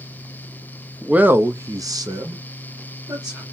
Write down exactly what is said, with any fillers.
"Well," he said, "let's